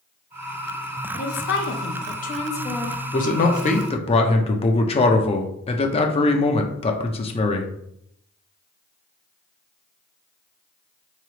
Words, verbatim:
In spite of him, it transformed. Was it not fate that brought him to Bogucharovo, and at that very moment, thought Princess Mary,